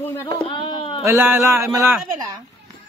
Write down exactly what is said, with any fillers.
Ơi la la em la.